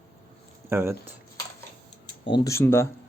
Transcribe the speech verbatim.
Evet. Onun dışında